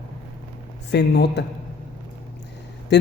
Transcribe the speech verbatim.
se nota.